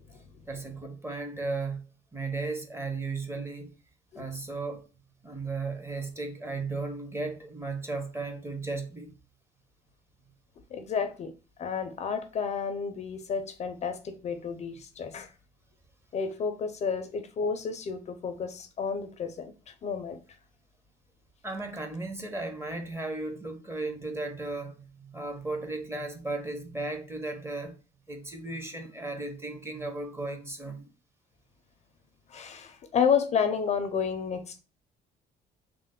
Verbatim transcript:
That's a good point. Uh, my days are usually uh, so on the hastic. I don't get much of time to just be. Exactly. And art can be such fantastic way to de-stress. It focuses it forces you to focus on the present moment. Am I convinced I might have you look uh, into that uh, uh, pottery class, but it's back to that uh, exhibition. Are you thinking about going soon? I was planning on going next